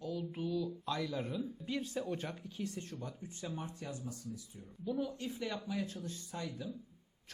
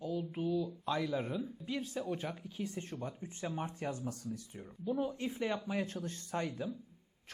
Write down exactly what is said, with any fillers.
olduğu ayların bir ise Ocak, iki ise Şubat, üç ise Mart yazmasını istiyorum. Bunu if ile yapmaya çalışsaydım